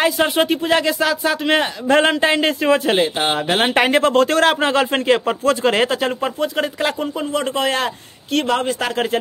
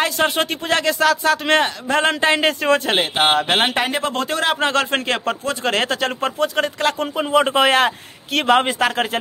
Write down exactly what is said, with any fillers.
आज सरस्वती पूजा के साथ साथ में वैलेंटाइन डे से हो चले तो वैलेंटाइन डे पर बहुते अपना गर्लफ्रेंड के प्रपोज करे तो चलो प्रपोज करे तो कौन कौन वर्ड कहे की भाव विस्तार करे।